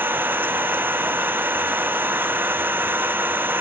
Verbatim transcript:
(no speech)